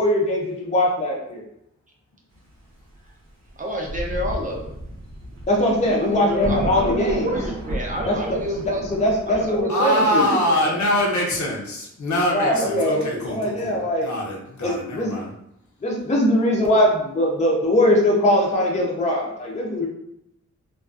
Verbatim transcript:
Warrior games that you watched last year? I watched damn near all of them. That's what I'm saying. We watched all the games. Yeah, that's, that's, that's, so that's that's what we're saying. Ah, now it makes sense. Now it makes sense. Okay, cool. Like, yeah, like, got it. Got it. Never mind. This this is the reason why the, the, the Warriors still call it trying to get LeBron. Like this is